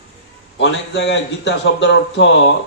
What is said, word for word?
অনেক জায়গায় গীতা শব্দের অর্থ